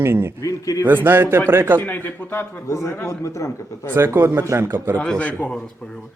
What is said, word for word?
Він керівник, ви знаєте, приказ... депутат Верховної Ради? Ви за якого Дмитренка питаєте? За якого Дмитренка, перепрошую? Але за якого розповіли?